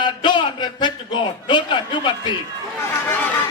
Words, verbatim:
Don't respect God, not a human being.